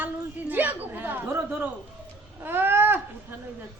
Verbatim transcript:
ধরো ধরো উঠানোই যাচ্ছে।